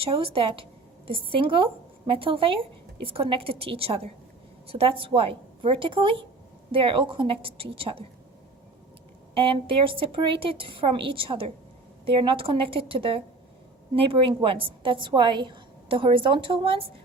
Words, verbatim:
shows that the single metal layer is connected to each other. So that's why vertically they are all connected to each other. And they are separated from each other. They are not connected to the neighboring ones. That's why the horizontal ones